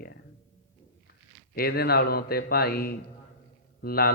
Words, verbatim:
ਇਹਦੇ ਨਾਲੋਂ ਤੇ ਭਾਈ ਲਾ